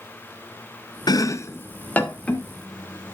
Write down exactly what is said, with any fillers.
(no speech)